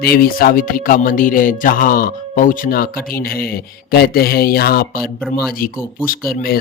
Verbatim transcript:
देवी सावित्री का मंदिर है जहां पहुंचना कठिन है। कहते हैं यहाँ पर ब्रह्मा जी को पुष्कर में